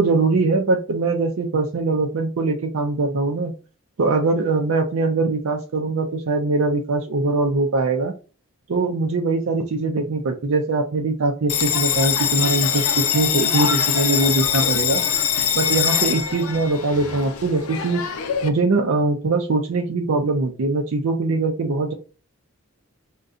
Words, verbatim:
ज़रूरी है, बट मैं जैसे पर्सनल डेवलपमेंट को लेके काम कर रहा हूँ ना, तो अगर अ, मैं अपने अंदर विकास करूँगा तो शायद मेरा विकास ओवरऑल हो पाएगा। तो मुझे वही सारी चीज़ें देखनी पड़ती हैं। जैसे आपने भी काफ़ी अच्छे से बताया कि तुम्हारा इंटरेस्ट किसमें है, क्यों बेसिकली वो देखना पड़ेगा। बट यहाँ पे एक चीज़ मैं बता देता हूँ आपको, जैसे कि मुझे ना अ, थोड़ा सोचने की भी प्रॉब्लम होती है। मैं चीज़ों को लेकर के बहुत